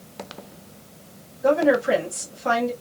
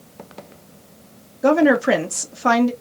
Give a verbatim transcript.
Governor Prince find,